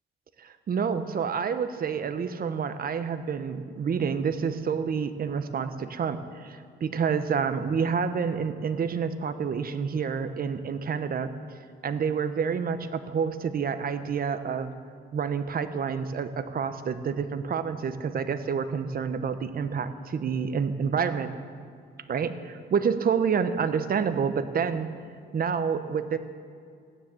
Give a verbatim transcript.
No, so I would say, at least from what I have been reading, this is solely in response to Trump because um, we have an, an indigenous population here in, in Canada, and they were very much opposed to the idea of running pipelines a- across the, the different provinces because I guess they were concerned about the impact to the en- environment, right? Which is totally un- understandable. But then now with